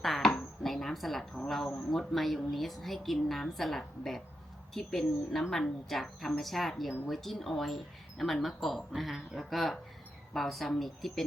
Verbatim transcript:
ตาลในน้ำสลัดของเรางดมายองเนสให้กินน้ำสลัดแบบที่เป็นน้ำมันจากธรรมชาติอย่างเวอร์จินออยล์น้ำมันมะกอกนะคะแล้วก็บาลซามิกที่เป็น